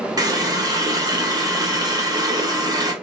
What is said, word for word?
(no speech)